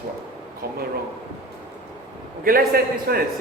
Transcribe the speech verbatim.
What? Comma wrong. Okay, let's set this one.